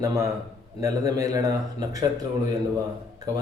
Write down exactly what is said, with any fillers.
ನಮ್ಮ ನೆಲದ ಮೇಲಣ ನಕ್ಷತ್ರಗಳು ಎನ್ನುವ ಕವನ